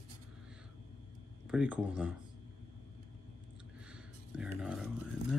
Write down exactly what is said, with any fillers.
Pretty cool though. Arenado in